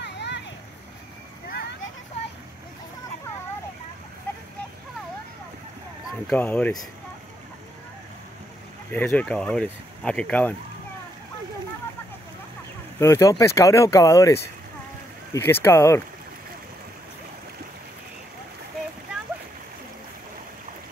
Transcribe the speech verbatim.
Son cavadores. ¿Qué es eso de cavadores? Ah, que cavan. ¿Pero ustedes son pescadores o cavadores? ¿Y qué es cavador?